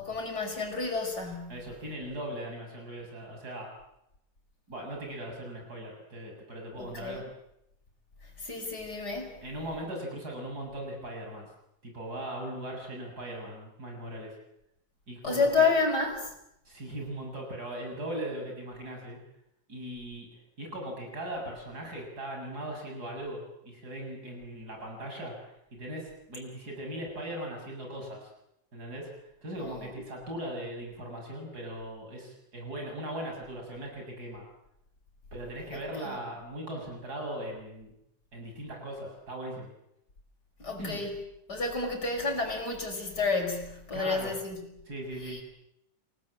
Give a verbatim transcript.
Como animación ruidosa. Eso, tiene el doble de animación ruidosa. O sea, bueno, no te quiero hacer un spoiler, te, te, pero te puedo contar algo. Sí, sí, dime. En un momento se cruza con un montón de Spider-Man. Tipo, va a un lugar lleno de Spider-Man, Miles Morales. Y o sea, ¿todavía que... más? Sí, un montón, pero el doble de lo que te imaginas. ¿eh? Y, y es como que cada personaje está animado haciendo algo y se ve en, en la pantalla y tenés veintisiete mil Spider-Man haciendo cosas. ¿Entendés? Entonces como que te satura de, de información, pero es, es buena, una buena saturación, no es que te quema. Pero tenés que verla muy concentrado en, en distintas cosas, está buenísimo. Ok, o sea como que te dejan también muchos easter eggs, podrías claro. decir. Sí, sí, sí.